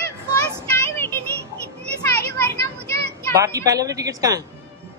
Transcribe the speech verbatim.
First time इतनी इतनी सारी, वरना मुझे बाकी पहले वाली टिकट्स कहाँ हैं?